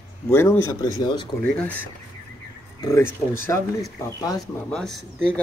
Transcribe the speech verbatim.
Bueno, mis apreciados colegas, responsables, papás, mamás de